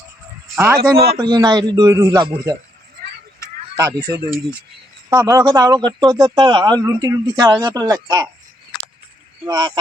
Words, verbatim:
હા તે નોકરી ના એટલે દોયરું લાવવું છે કાઢીશો દોયરું અમારા વખત આવડો ગટ્ટો જતા લૂંટી લૂંટી ચાલે પેલા લખા